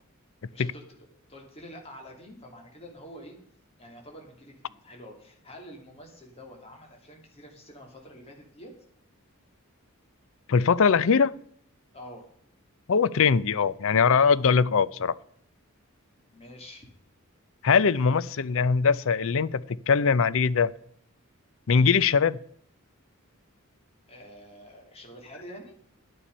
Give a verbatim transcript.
انت التك... قلت أنت قلت لي لا على دي، فمعنى كده ان هو ايه، يعني يعتبر من الجيل الجديد. حلو قوي. هل الممثل دوت عمل افلام كتيره في السينما الفتره اللي فاتت ديت؟ في الفترة الأخيرة اه. هو ترندي، اه يعني أنا أقدر لك اه بصراحة. ماشي. هل الممثل الهندسة اللي أنت بتتكلم عليه ده من جيل الشباب؟ آه الشباب الحالي يعني.